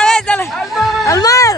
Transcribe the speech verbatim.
الماء